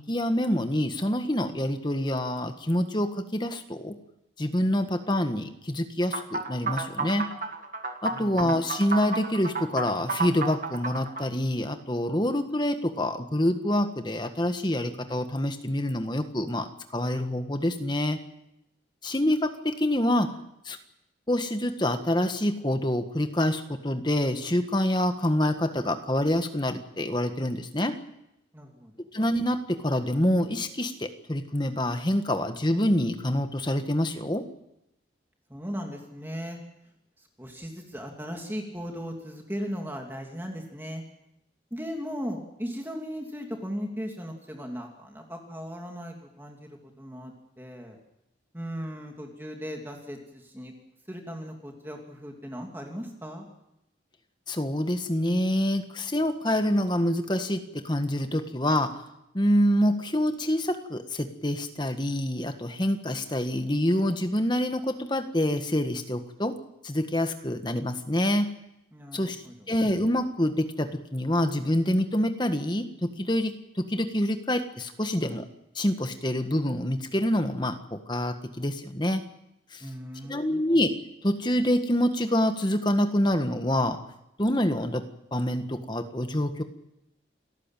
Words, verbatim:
日やメモにその日のやりとりや気持ちを書き出すと、自分のパターンに気づきやすくなりますよね。あとは信頼できる人からフィードバックをもらったり、あとロールプレイとかグループワークで新しいやり方を試してみるのもよく、まあ、使われる方法ですね。心理学的には少しずつ新しい行動を繰り返すことで習慣や考え方が変わりやすくなるって言われてるんですね。なるほど。大人になってからでも意識して取り組めば変化は十分に可能とされていますよ。そうなんですね。少しずつ新しい行動を続けるのが大事なんですね。でも、一度身についたコミュニケーションの癖がなかなか変わらないと感じることもあって、うーん、途中で挫折しにくくするためのコツや工夫って何かありますか？そうですね。癖を変えるのが難しいって感じるときは、うーん、目標を小さく設定したり、あと変化したい理由を自分なりの言葉で整理しておくと続けやすくなりますね。なるそしほど。て、うまくできたときには自分で認めたり、時々、時々振り返って少しでも進歩している部分を見つけるのも、まあ、効果的ですよね。うーちなみん。に、途中で気持ちが続かなくなるのは、どのような場面とか、あと状況